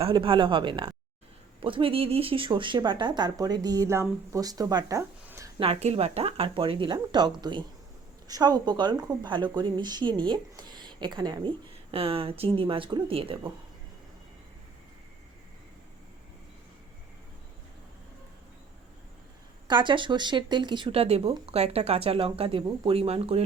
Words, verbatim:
তাহলে ভালো হবে না। প্রথমে দিয়ে দিয়েছি সর্ষে বাটা, তারপরে দিয়ে দিলাম পোস্ত বাটা, নারকেল বাটা, আর পরে দিলাম টক দই। সব উপকরণ খুব ভালো করে মিশিয়ে নিয়ে এখানে আমি চিংড়ি মাছগুলো দিয়ে দেব। কাঁচা সর্ষের তেল কিছুটা দেব, কয়েকটা কাঁচা লঙ্কা দেব, পরিমাণ করে